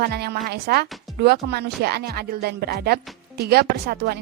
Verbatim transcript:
Tuhan yang Maha Esa, dua kemanusiaan yang adil dan beradab, tiga persatuan